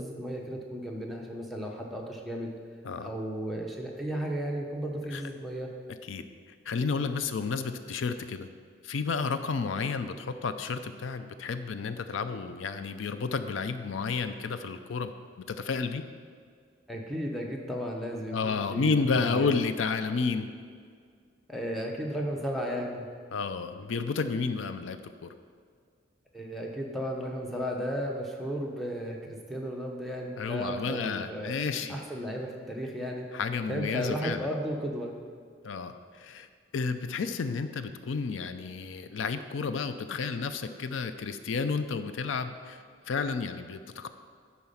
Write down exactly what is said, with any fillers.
ازازة مَيّة كده تكون جنبنا عشان مثلًا لو حد عطش جامد آه. أو شرب أي حاجة يعني يكون برضه في خ إزازة مَيّة. أكيد. خلّيني أقول لك بس بمناسبة التيشيرت كده، في بقى رقم معيّن بتحطه على التيشيرت بتاعك بتحب إن أنت تلعبه يعني بيربطك بلعيب معيّن كده في الكورة بتتفائل بيه؟ أكيد، أكيد طبعًا لازم يكون آه، في مين رقم بقى قُل لي معيّن. تعالَ مين؟ آآ أكيد رقم سبعة يعني. آه، بيربطك بمين بقى من لعيبة الكورة؟ آآ أكيد طبعًا رقم سبعة ده مشهور بكريستيانو رونالدو يعني، ده اوعى أكتر بقى، ماشي. أحسن لعيبة في التاريخ يعني حاجة فاهم، مميزة فالواحد فعلًا. واخده قدوة. آه. آآ بتحس إن أنت بتكون يعني لعيب كورة بقى وبتتخيّل نَفْسك كده كريستيانو أنت وبتلعب فعلًا يعني بتتق